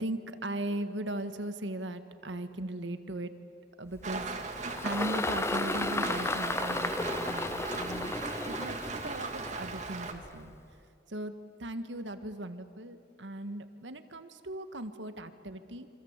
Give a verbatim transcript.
think I would also say that I can relate to it uh, because family opportunities are very important compared to the opportunities for other things as well. So, thank you. That was wonderful. And when it comes to a comfort activity,